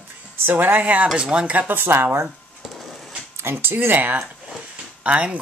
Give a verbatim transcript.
So what I have is one cup of flour, and to that, I'm